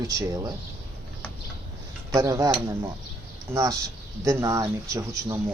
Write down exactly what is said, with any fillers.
Включили. Перевернемо наш динамік чи гучномовець.